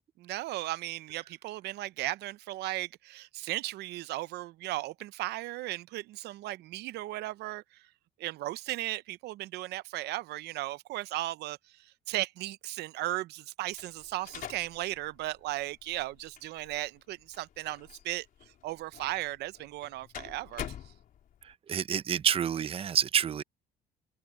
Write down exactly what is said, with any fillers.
No, I mean, yeah, people have been, like, gathering for, like, centuries over, you know, open fire and putting some, like, meat or whatever and roasting it. People have been doing that forever, you know, of course, all the techniques and herbs and spices and sauces came later, but, like, you know, just doing that and putting something on the spit over a fire, that's been going on forever. It it it truly has, it truly